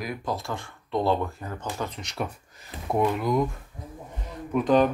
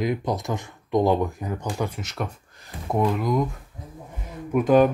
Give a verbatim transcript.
Paltar dolabı, yəni paltar üçün şkaf qoyulub. Burada